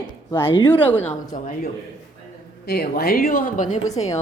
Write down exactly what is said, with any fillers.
완료라고 나오죠. 완료. 네, 완료 한번 해보세요.